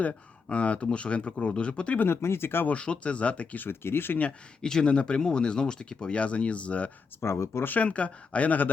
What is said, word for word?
тому що Генпрокурор дуже потрібен. От мені цікаво, що це за такі швидкі рішення, і чи не напряму вони знову ж таки пов'язані з справою Порошенка. А я нагадаю,